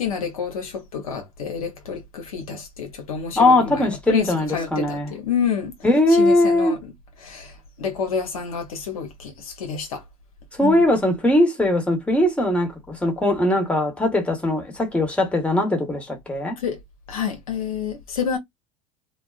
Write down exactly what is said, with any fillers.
きなレコードショップがあって、エレクトリックフィータスっていうちょっと面白いああ、名多前分知っのてプるんリンじゃスながいです通っかてたっていね。う、うん、老舗えのえレコード屋さんがあってすごいき好きでした。うそういえば、ん。そのプリンスといえば、そのプリンスのなんかこう、そのこん、なんか建てた、その、さっきおっしゃってた、なんてとこでしたっけ？ふはい、えーセブン